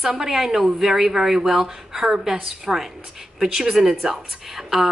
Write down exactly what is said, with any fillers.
somebody I know very, very well, her best friend, but she was an adult. Um,